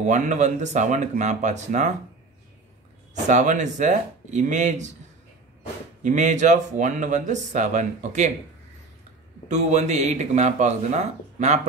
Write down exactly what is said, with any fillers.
one வந்து seven க்கு map ஆச்சுனா seven is a image image of one வந்து seven. Okay, two வந்து eight க்கு மேப் ஆகுதுனா மேப்